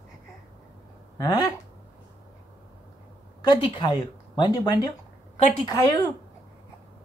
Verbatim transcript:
कति खायो भन्दियो भन्दियो कति खायो